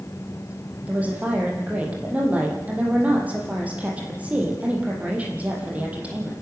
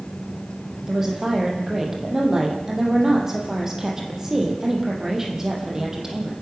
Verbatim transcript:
There was a fire in the grate, but no light, and there were not, so far as Ketch could see, any preparations yet for the entertainment.